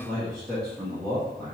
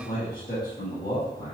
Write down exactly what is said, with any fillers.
flight of steps from the loft line.